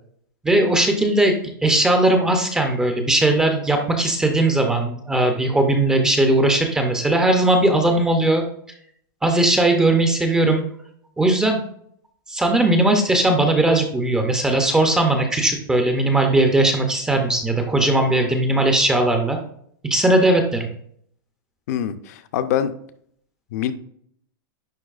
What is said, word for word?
Ve o şekilde eşyalarım azken böyle bir şeyler yapmak istediğim zaman e, bir hobimle bir şeyle uğraşırken mesela her zaman bir alanım oluyor. Az eşyayı görmeyi seviyorum. O yüzden sanırım minimalist yaşam bana birazcık uyuyor. Mesela sorsan bana küçük böyle minimal bir evde yaşamak ister misin? Ya da kocaman bir evde minimal eşyalarla. İkisine de evet derim. Hmm. Abi ben